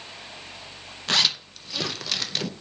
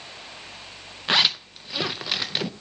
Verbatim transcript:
(no speech)